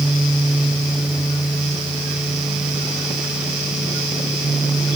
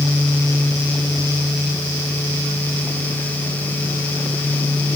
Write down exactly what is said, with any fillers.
(no speech)